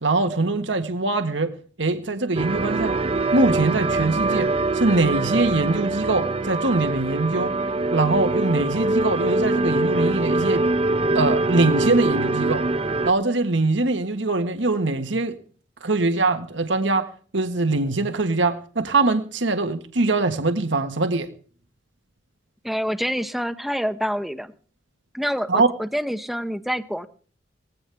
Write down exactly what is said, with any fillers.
然后从中再去挖掘，哎，在这个研究方向，目前在全世界是哪些研究机构在重点的研究，然后有哪些机构又是在这个研究领域的一些呃领先的研究机构，然后这些领先的研究机构里面又有哪些科学家呃专家又是领先的科学家，那他们现在都聚焦在什么地方什么点？哎，我觉得你说的太有道理了。那我我我觉得你说你在国